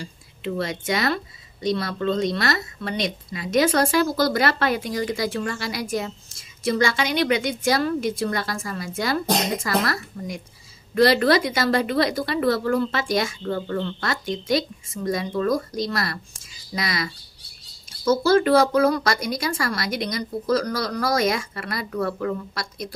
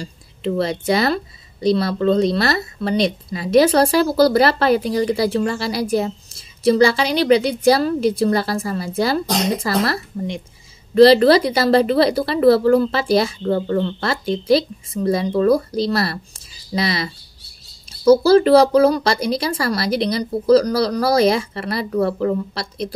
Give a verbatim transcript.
dua jam lima puluh lima menit. Nah, dia selesai pukul berapa ya? Tinggal kita jumlahkan aja. Jumlahkan ini berarti jam dijumlahkan sama jam, menit sama menit. dua puluh dua ditambah dua itu kan dua puluh empat ya. dua puluh empat titik sembilan puluh lima. Nah, pukul dua puluh empat ini kan sama aja dengan pukul nol nol ya, karena dua puluh empat itu